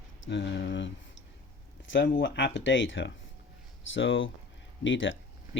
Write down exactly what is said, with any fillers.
uh, firmware update. So need